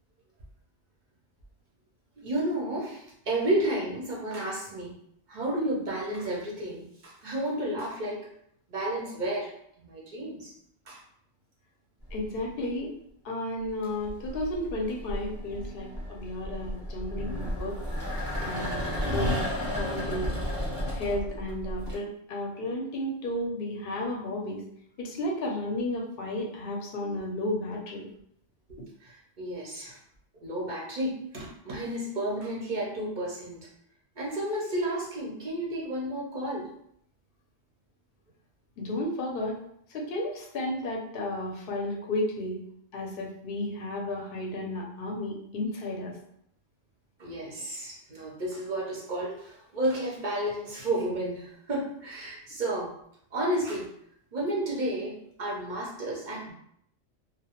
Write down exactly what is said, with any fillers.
You know, every time someone asks me, how do you balance everything? I want to laugh like, balance where? In my dreams. Exactly. And uh, twenty twenty-five feels like we are uh, juggling work, work, family, health, and uh, pre- uh, pretending to be have hobbies. It's like a running a five apps on a low battery. Yes, low battery. Mine is permanently at two percent. And someone's still asking, can you take one more call? Don't forget. So can you send that uh, file quickly, as if we have a hidden uh, army inside us? Yes, now this is what is called work life balance for women. So, honestly, women today are masters at